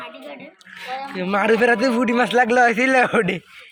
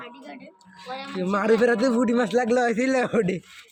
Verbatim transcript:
মারু ফেরাতে পুঁটি মাছ লাগলো ছিল ওটি